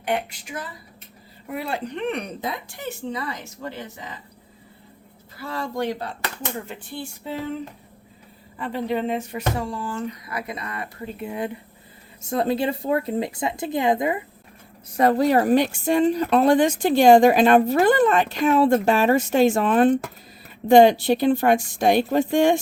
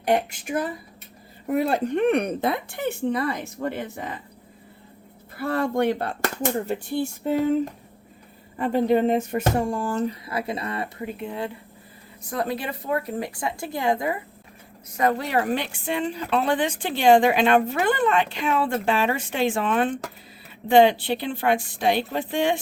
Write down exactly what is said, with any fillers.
extra. And we're like, hmm, that tastes nice. What is that? Probably about a quarter of a teaspoon. I've been doing this for so long, I can eye it pretty good. So let me get a fork and mix that together. So we are mixing all of this together, and I really like how the batter stays on the chicken fried steak with this.